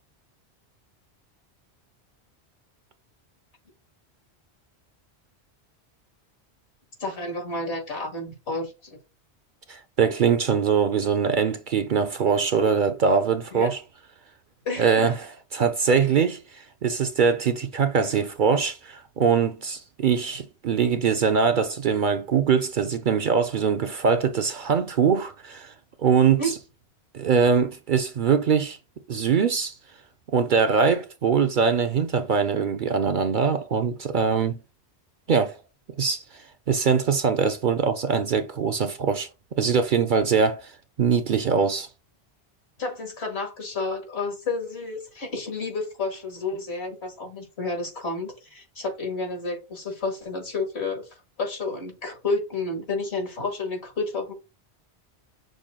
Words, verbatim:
Sag einfach mal der Darwin-Frosch. Der klingt schon so wie so ein Endgegner-Frosch oder der Ja. Darwin-Frosch. Äh, tatsächlich ist es der Titicacasee-Frosch und ich lege dir sehr nahe, dass du den mal googelst. Der sieht nämlich aus wie so ein gefaltetes Handtuch und ähm, ist wirklich süß und der reibt wohl seine Hinterbeine irgendwie aneinander und ähm, ja, ist, ist sehr interessant. Er ist wohl auch so ein sehr großer Frosch. Er sieht auf jeden Fall sehr niedlich aus. Ich habe jetzt gerade nachgeschaut. Oh, ist sehr süß. Ich liebe Frösche so sehr. Ich weiß auch nicht, woher das kommt. Ich habe irgendwie eine sehr große Faszination für Frösche und Kröten. Und wenn ich einen Frosch und eine Kröte auf dem